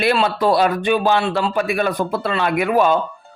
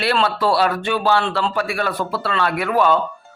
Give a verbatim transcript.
ಮತ್ತು ಅರ್ಜುಬಾನ್ ದಂಪತಿಗಳ ಸುಪುತ್ರನಾಗಿರುವ